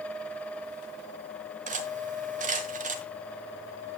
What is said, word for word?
(no speech)